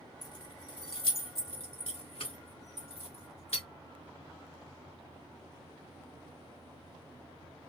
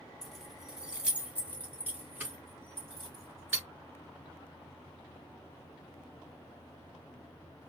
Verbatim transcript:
(no speech)